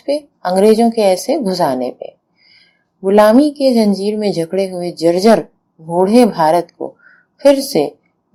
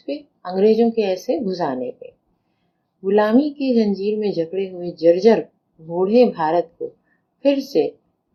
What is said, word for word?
पे, अंग्रेजों के ऐसे घुसाने पे। गुलामी के जंजीर में जकड़े हुए जर्जर बूढ़े भारत को फिर से